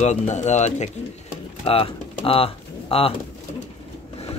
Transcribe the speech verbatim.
Love that, that I take. Ah, ah, ah.